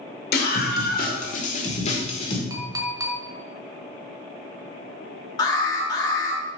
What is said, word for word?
(no speech)